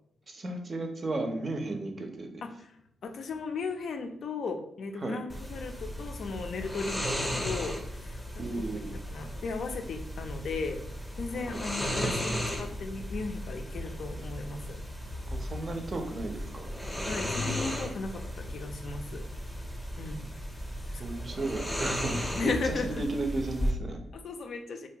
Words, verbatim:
しちはちがつはミュンヘンに行く予定であ、す。私もミュンヘンと、えーと、フはい。ランクフルトとそのネルトリントと、あおとどこ行ったかー、なで合わせて行ったので、全然あのお休み使ってミミュンヘンから行けると思います。あ、そんなに遠くないですか？はい、そんなに遠くなかった気がします。うん。そう。面白い。めっちゃ素敵な偶然ですね。あ、そうそう、めっちゃし